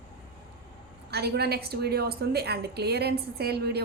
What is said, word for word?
అది కూడా next video వస్తుంది. And clearance sale video